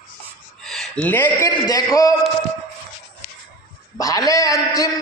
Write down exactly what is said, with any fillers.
लेकिन देखो भले अंतिम